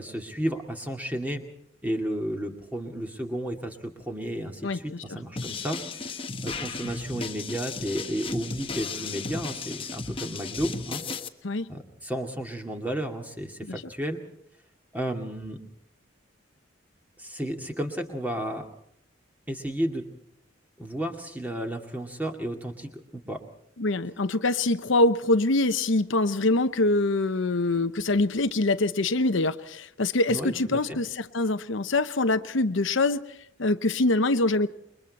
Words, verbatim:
se suivre, à s'enchaîner et le le prem le second efface le premier et ainsi de Oui, suite, bien enfin, ça sûr. marche comme ça. Heu, consommation immédiate et et oubli quasi immédiat, hein, c'est c'est un peu comme McDo, hein, Oui. heu, sans sans jugement de valeur, hein, c'est c'est Bien sûr. factuel. Hem c'est c'est comme ça qu'on va essayer de voir si la l'influenceur est authentique ou pas. Oui, hein, en tout cas, s'il croit au produit et s'il pense vraiment que que ça lui plaît et qu'il l'a testé chez lui, d'ailleurs. Parce que est-ce que Ouais, tu tout à penses que fait. certains influenceurs font la pub de choses, heu, que finalement ils ont jamais